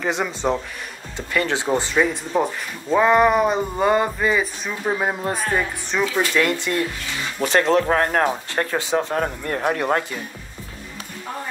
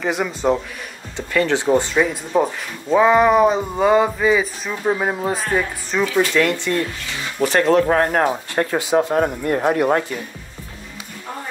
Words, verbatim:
So the pin just goes straight into the post. Wow, I love it. Super minimalistic, super dainty. We'll take a look right now. Check yourself out in the mirror. How do you like it?